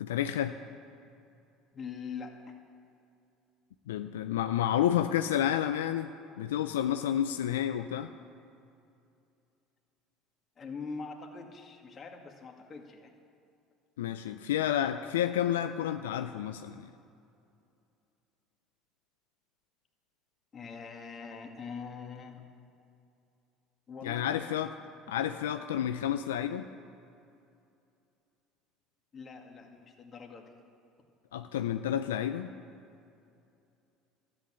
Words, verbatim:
في تاريخها؟ لا. ب... ب... مع- معروفة في كأس العالم يعني، بتوصل مثلا نص نهائي وبتاع. ما اعتقدش، مش عارف بس ما اعتقدش يعني. ماشي، فيها فيها كام لاعب كورة انت عارفه مثلا يعني؟ آه آه يعني والله. عارف فيها عارف فيها اكتر من خمس لعيبة؟ لا لا، مش للدرجه دي. اكتر من ثلاث لعيبة؟